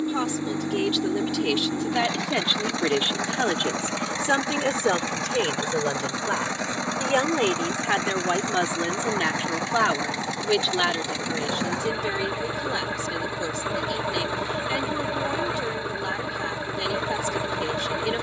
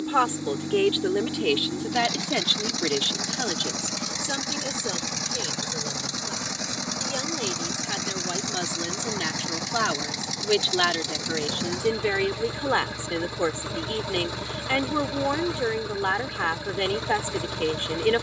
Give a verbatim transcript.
possible to gauge the limitations of that essentially British intelligence, something as self-contained as a London flat. The young ladies had their white muslins and natural flowers, which latter decorations invariably collapsed in the course of the evening, and were worn during the latter half of any festive occasion in a